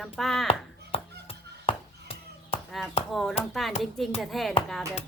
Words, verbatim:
น้ำป้าโอ้น้องตาลจริงๆแท้ๆนะคะแบบ